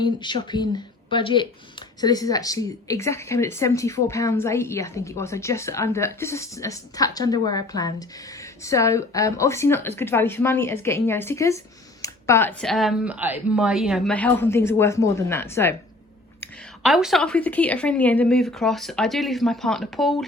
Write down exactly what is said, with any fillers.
shopping budget. So this is actually exactly coming at seventy-four pounds eighty, I think it was. So just under, just a, a touch under where I planned. So um, obviously not as good value for money as getting yellow stickers, but um, I, my you know my health and things are worth more than that. So I will start off with the keto friendly end and move across. I do live with my partner Paul.